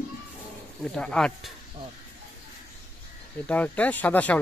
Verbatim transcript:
এটা আট, এটা একটা সাদা শ্যাওলা।